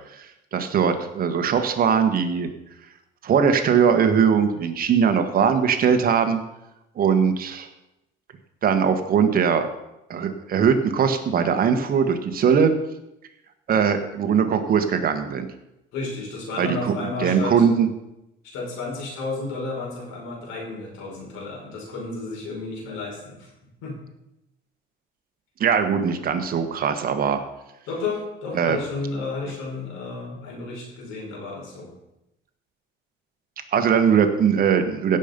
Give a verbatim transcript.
dass dort äh, so Shops waren, die vor der Steuererhöhung in China noch Waren bestellt haben und dann aufgrund der erhöhten Kosten bei der Einfuhr durch die Zölle äh, im Grunde Konkurs gegangen sind. Richtig, das waren Weil die, auf einmal deren statt, Kunden statt zwanzigtausend Dollar waren es auf einmal dreihunderttausend Dollar. Und das konnten sie sich irgendwie nicht mehr leisten. Ja, gut, nicht ganz so krass, aber Doch, doch, doch, hatte ich äh, schon, äh, hatte ich schon äh, einen Bericht gesehen, da war das so. also dann nur der, äh, nur der